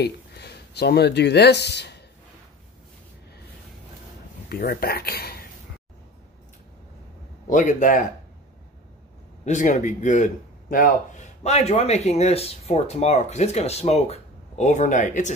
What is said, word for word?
So I'm going to do this. Be right back. Look at that. This is going to be good. Now, mind you, I'm making this for tomorrow because it's going to smoke overnight. It's a